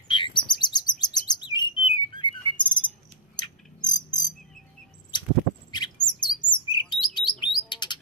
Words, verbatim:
(no speech)